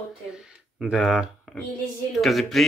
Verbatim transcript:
Да. Или зеленый. Скажи,